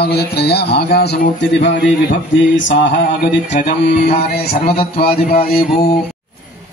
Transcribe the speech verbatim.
आकाशमूर्तिदिभादि विभब्धि साहा अगदित्रयम् सर्वतत्त्वादिभादि भू